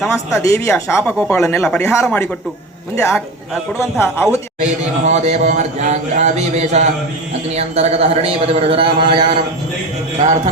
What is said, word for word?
ಸಮಸ್ತ ದೇವಿಯ ಶಾಪಕೋಪಗಳನ್ನೆಲ್ಲ ಪರಿಹಾರ ಮಾಡಿಕೊಟ್ಟು ಮುಂದೆ ಕೊಡುವಂತಹ ಆಹುತಿ ಅಗ್ನಿ ಅಂತರ್ಗತ ಹರಣಿ ಪತಿವರಜರಾಮಾಯಾನಂ ಪ್ರಾರ್ಥನೆ